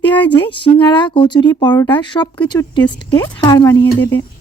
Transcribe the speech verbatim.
দেওয়া হয় যে সিঙ্গারা, কচুরি, পরোটা সব কিছুর টেস্টকে হার মানিয়ে দেবে।